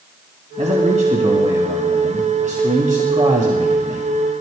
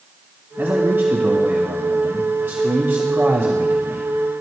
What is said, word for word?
As I reached the doorway of our building, a strange surprise awaited me.